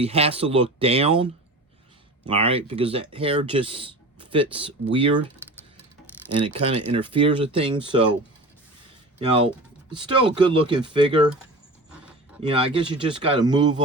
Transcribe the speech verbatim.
He has to look down, all right, because that hair just fits weird and it kind of interferes with things. So, you know, it's still a good looking figure. You know, I guess you just got to move